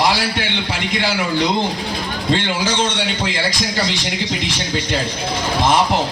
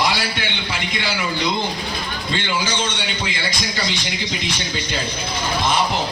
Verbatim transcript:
వాలంటీర్లు పనికిరానోళ్ళు వీళ్ళు ఉండకూడదని పోయి ఎలక్షన్ కమిషన్కి పిటిషన్ పెట్టాడు. పాపం